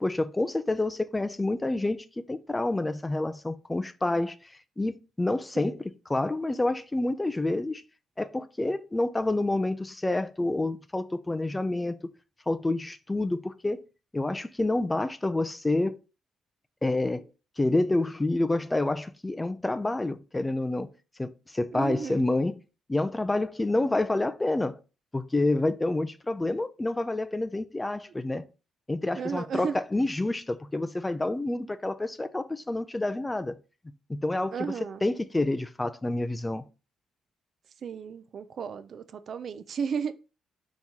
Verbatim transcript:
poxa, com certeza você conhece muita gente que tem trauma nessa relação com os pais, e não sempre, claro, mas eu acho que muitas vezes é porque não estava no momento certo, ou faltou planejamento, faltou estudo, porque eu acho que não basta você é, querer ter o filho, gostar, eu acho que é um trabalho, querendo ou não, ser, ser pai, ser mãe, e é um trabalho que não vai valer a pena, porque vai ter um monte de problema e não vai valer a pena, entre aspas, né? Entre aspas, é uma troca injusta, porque você vai dar o mundo para aquela pessoa e aquela pessoa não te deve nada. Então é algo que você Aham. tem que querer de fato, na minha visão. Sim, concordo totalmente.